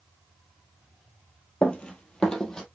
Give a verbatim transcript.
(no speech)